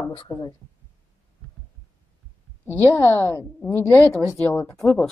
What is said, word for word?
бы сказать. Я не для этого сделал этот выпуск.